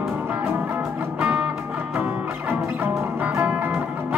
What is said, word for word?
(no speech)